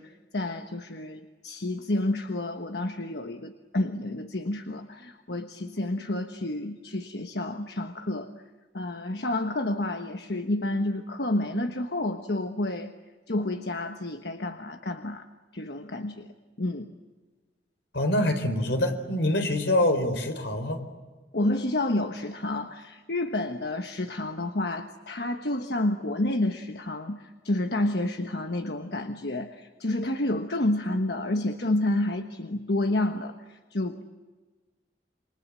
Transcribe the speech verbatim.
在就是骑自行车，我当时有一个有一个自行车，我骑自行车去去学校上课。呃，上完课的话也是一般就是课没了之后就会就回家自己该干嘛干嘛这种感觉。嗯。哦，那还挺不错。但你们学校有食堂吗？我们学校有食堂，日本的食堂的话，它就像国内的食堂，就是大学食堂那种感觉，就是它是有正餐的，而且正餐还挺多样的。就